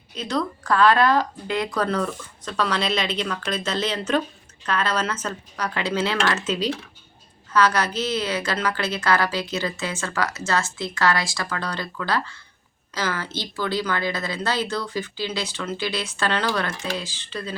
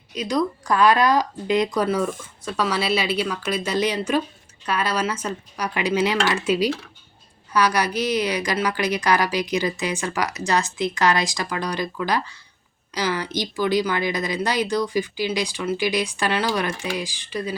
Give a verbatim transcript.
ಇದು ಖಾರ ಬೇಕು ಅನ್ನೋರು, ಸ್ವಲ್ಪ ಮನೆಯಲ್ಲಿ ಅಡುಗೆ ಮಕ್ಕಳಿದ್ದಲ್ಲಿ ಅಂತೂ ಖಾರವನ್ನು ಸ್ವಲ್ಪ ಕಡಿಮೆನೇ ಮಾಡ್ತೀವಿ. ಹಾಗಾಗಿ ಗಂಡು ಮಕ್ಕಳಿಗೆ ಖಾರ ಬೇಕಿರುತ್ತೆ, ಸ್ವಲ್ಪ ಜಾಸ್ತಿ ಖಾರ ಇಷ್ಟಪಡೋರಿಗೆ ಕೂಡ ಈ ಪುಡಿ ಮಾಡಿಡೋದ್ರಿಂದ ಇದು ಫಿಫ್ಟೀನ್ ಡೇಸ್ ಟ್ವೆಂಟಿ ಡೇಸ್ ತನಕ ಬರುತ್ತೆ. ಎಷ್ಟು ದಿನ